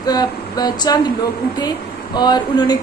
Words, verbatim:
चंद लोग उठे और उन्होंने